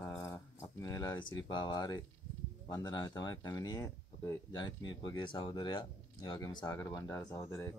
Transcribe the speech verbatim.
අපි මේ වෙලාවේ සිරිපා වාරේ වන්දනාවේ තමයි පැමිණියේ අපේ ජනිත් මීපගේ සහෝදරයා ඒ වගේම සාගර බණ්ඩාර සහෝදරයා